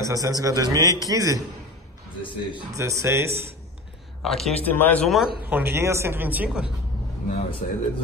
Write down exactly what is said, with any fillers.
Essa cento e cinquenta, dois mil e quinze? dezesseis. dezesseis. Aqui a gente tem mais uma Hondinha cento e vinte e cinco? Não, essa aí é